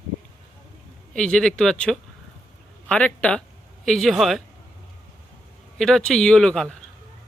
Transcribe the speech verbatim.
এই যে দেখতে পাচ্ছ। আরেকটা এই যে হয়, এটা হচ্ছে ইয়েলো কালার,